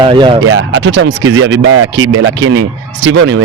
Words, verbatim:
Uh, yeah. Yeah, hatutamsikizia vibaya Kibe, lakini Steve ni